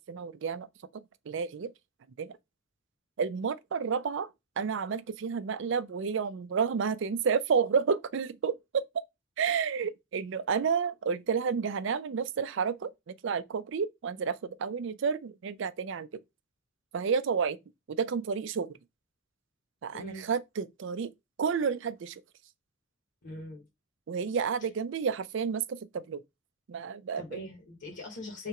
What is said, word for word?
نفسنا ورجعنا فقط لا غير عندنا. المرة الرابعة أنا عملت فيها مقلب وهي عمرها ما هتنساه في عمرها كله. إنه أنا قلت لها إن هنعمل نفس الحركة، نطلع الكوبري وأنزل آخد أول يوتيرن ونرجع تاني على البيت. فهي طوعتني وده كان طريق شغلي، فأنا مم. خدت الطريق كله لحد شغلي مم. وهي قاعدة جنبي، هي حرفيا ماسكة في التابلو. ما بقى طب ايه انت انت اصلا شخصية